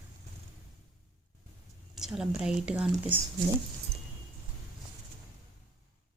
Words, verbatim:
చాలా బ్రైట్గా అనిపిస్తుంది.